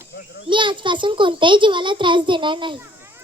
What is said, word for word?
मी आजपासून कोणत्याही जीवाला त्रास देणार नाही.